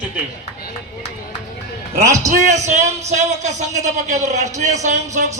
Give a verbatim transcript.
ರಾಷ್ಟ್ರೀಯ ಸ್ವಯಂ ಸೇವಕ ಸಂಘದ ಬಗ್ಗೆ, ಅದು ರಾಷ್ಟ್ರೀಯ ಸ್ವಯಂ ಸೇವಕ